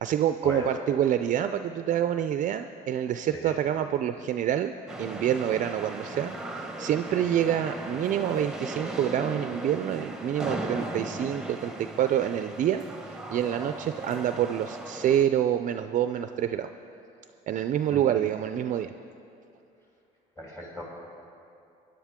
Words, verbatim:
Así como, como Bueno, particularidad, para que tú te hagas una idea, en el desierto de Atacama, por lo general, invierno, verano, cuando sea, siempre llega mínimo a veinticinco grados en invierno, y mínimo a treinta y cinco, treinta y cuatro en el día, y en la noche anda por los cero, menos dos, menos tres grados. En el mismo lugar, digamos, el mismo día. perfecto.